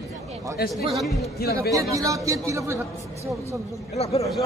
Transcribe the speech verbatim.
Es fue, tira, tira, tira, tira, fue.